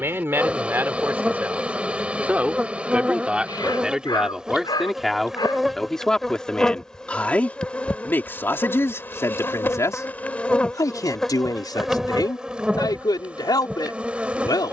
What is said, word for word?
Man met it who had a horse to sell. So, Gudrun thought it was better to have a horse than a cow, so he swapped with the man. I? Make sausages? Said the princess. I can't do any such thing. I couldn't help it. Well,